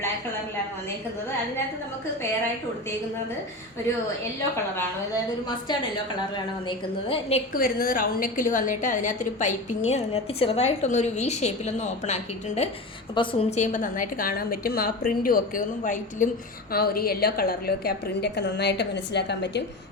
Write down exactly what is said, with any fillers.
Black കളറിലാണ് വന്നേക്കുന്നത്. അതിനകത്ത് നമുക്ക് പെയറായിട്ട് കൊടുത്തേക്കുന്നത് ഒരു യെല്ലോ കളറാണ്, അതായത് ഒരു മസ്റ്റാർഡ് യെല്ലോ കളറിലാണ് വന്നേക്കുന്നത്. നെക്ക് വരുന്നത് റൗണ്ട് നെക്കിൽ വന്നിട്ട് അതിനകത്തൊരു പൈപ്പിങ്, അതിനകത്ത് ചെറുതായിട്ടൊന്നൊരു വി ഷേപ്പിലൊന്ന് ഓപ്പൺ ആക്കിയിട്ടുണ്ട്. അപ്പോൾ സൂം ചെയ്യുമ്പോൾ നന്നായിട്ട് കാണാൻ പറ്റും. ആ പ്രിൻറ്റും ഒക്കെ ഒന്നും വൈറ്റിലും ആ ഒരു യെല്ലോ കളറിലും ഒക്കെ ആ പ്രിൻ്റൊക്കെ നന്നായിട്ട് മനസ്സിലാക്കാൻ പറ്റും.